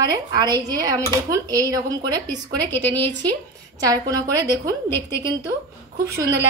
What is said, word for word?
আরে আর এই যে আমি দেখুন এই রকম করে পিস করে কেটে নিয়েছি চার কোনা করে। দেখুন দেখতে কিন্তু খুব সুন্দর